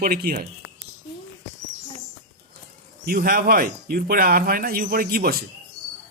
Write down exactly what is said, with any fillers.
পরে কি হয়? ইউ হ্যাভ হয়, ইউর পরে আর হয় না, ইউর পরে কি বসে?